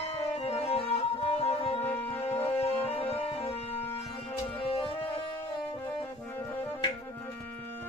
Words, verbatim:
(no speech)